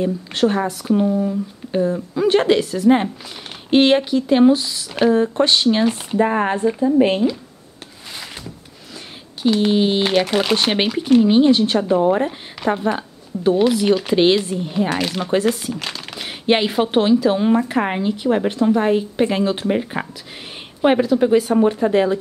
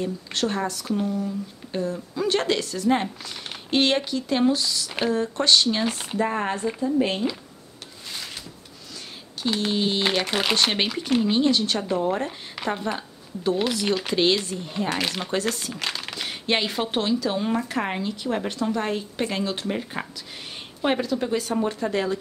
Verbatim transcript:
churrasco num uh, um dia desses, né? E aqui temos uh, coxinhas da Asa também, que é aquela coxinha bem pequenininha, a gente adora. Tava doze ou treze reais, uma coisa assim. E aí faltou então uma carne que o Eberton vai pegar em outro mercado. O Eberton pegou essa mortadela